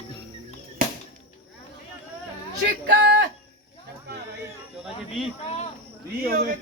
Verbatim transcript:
ਛਿੱਕਾ ਵੀਹ ਹੋ ਗਏ